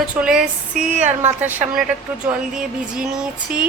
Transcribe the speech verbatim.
চলে এসেছি আর মাথার সামনেটা একটু জল দিয়ে ভিজিয়ে নিয়েছি।